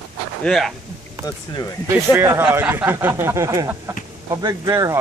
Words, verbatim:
Yeah, let's do it. Big bear hug. A big bear hug.